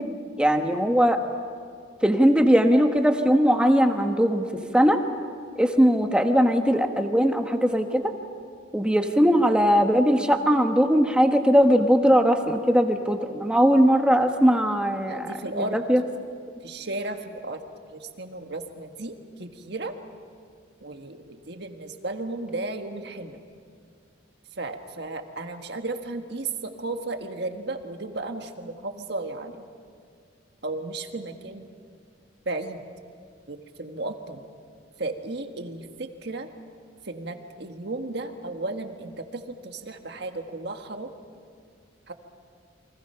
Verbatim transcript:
يعني هو في الهند بيعملوا كده في يوم معين عندهم في السنة، اسمه تقريبا عيد الألوان أو حاجة زي كده. وبيرسموا على باب الشقة عندهم حاجة كده بالبودرة، رسمة كده بالبودرة. أنا أول مرة أسمع دي في إن ده الارض، بيحصل. في الشارع في الارض بيرسموا الرسمه دي كبيره، ودي بالنسبه لهم ده يوم الحنه. ف... فانا مش قادره افهم ايه الثقافه الغريبه، ودول بقى مش في محافظه يعني، او مش في مكان بعيد، دول في المقطم. فايه الفكره في انك اليوم ده اولا انت بتاخد تصريح بحاجه كلها حرام،